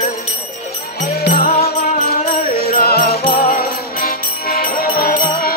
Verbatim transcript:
(no speech)